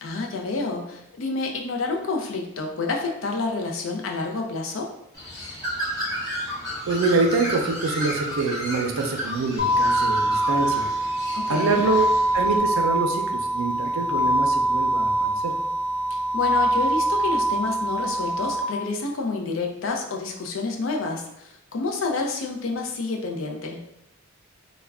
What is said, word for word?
Ah, ya veo. Dime, ¿ignorar un conflicto puede afectar la relación a largo plazo? Pues mira, evitar el conflicto suele hacer que el malestar se acumule y cause distancia. Ok. Hablarlo permite cerrar los ciclos y evitar que el problema se vuelva a aparecer. Bueno, yo he visto que los temas no resueltos regresan como indirectas o discusiones nuevas. ¿Cómo saber si un tema sigue pendiente?